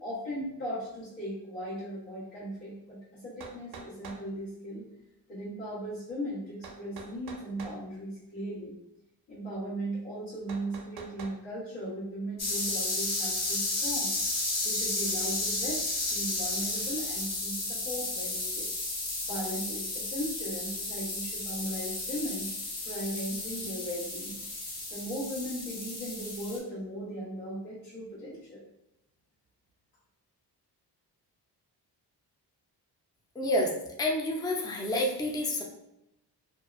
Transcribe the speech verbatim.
often taught to stay quiet or avoid conflict, but assertiveness is a healthy skill that empowers women to express needs and boundaries clearly. Empowerment also means creating a culture where women don't always have to be strong. They should be allowed to rest, feel vulnerable, and seek support when needed. Balance is essential, and society should normalize women prioritizing their well being. The more women believe in the world, the more they unlock their true potential. Yes, and you have highlighted a